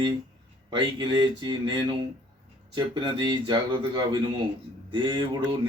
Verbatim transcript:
పైకి లేచి నేను చెప్పినది జాగ్రత్తగా వినుము. దేవుడు